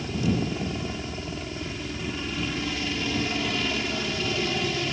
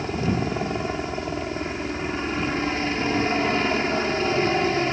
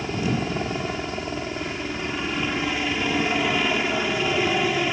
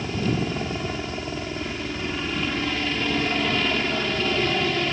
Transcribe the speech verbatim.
(no speech)